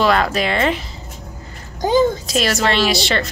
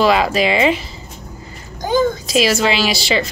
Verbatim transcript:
out there. Teo's wearing his shirt